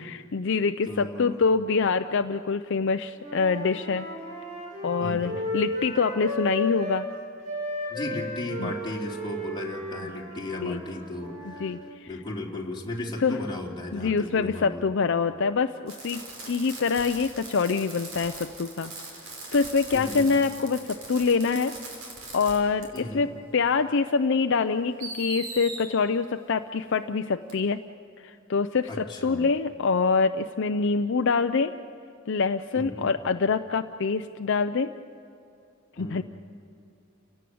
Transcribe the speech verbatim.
जी देखिए, तो सत्तू तो बिहार का बिल्कुल फेमस डिश है। और लिट्टी तो आपने सुना ही होगा। जी, लिट्टी बाटी जिसको बोला जाता है, लिट्टी या जी बाटी, तो जी। बिल्कुल बिल्कुल उसमें भी तो सत्तू भरा होता है जहाँ जी, तक उसमें भी सुना हुआ सत्तू है। भरा होता है, बस उसी की ही तरह ये कचौड़ी भी बनता है सत्तू का। तो इसमें क्या करना है, आपको बस सत्तू लेना है। और इसमें हम्म। प्याज ये सब नहीं डालेंगे, क्योंकि इससे कचौड़ी हो सकता है आपकी फट भी सकती है। तो सिर्फ अच्छा। सत्तू लें और इसमें नींबू डाल दें, लहसुन और हम्म। अदरक का पेस्ट डाल दें, धनिया हम्म।